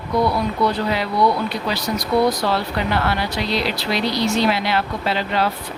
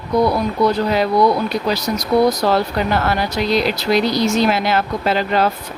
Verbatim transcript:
को उनको जो है वो उनके क्वेश्चंस को सॉल्व करना आना चाहिए। It's very easy. मैंने आपको पैराग्राफ